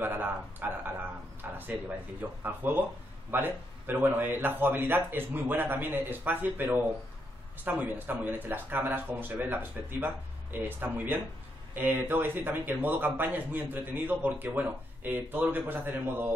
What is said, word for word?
a la, a, la, a, la, a la serie, va a decir yo, al juego, ¿vale? Pero bueno, eh, la jugabilidad es muy buena también, es fácil, pero está muy bien, está muy bien. Este, las cámaras, cómo se ve, la perspectiva, eh, está muy bien. Eh, tengo que decir también que el modo campaña es muy entretenido porque, bueno, eh, todo lo que puedes hacer en modo